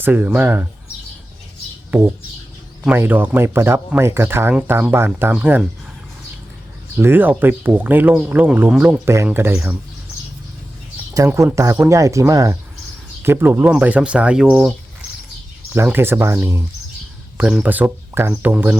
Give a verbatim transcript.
ซื้อมาปลูกไม้ดอกไม้ประดับไม้กระถางตามบ้านตามเฮือนหรือเอาไปปลูกในร่องร่องหลุมร่องแปลงก็ได้ครับจังคุณตาคุณยายที่มาเก็บรวบรวมใบซ้ำสาอยู่หลังเทศบาลนี่เพิ่นประสบการตรงเพิ่น